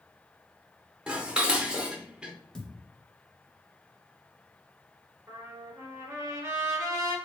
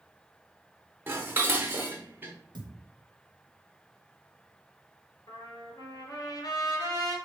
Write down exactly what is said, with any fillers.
(no speech)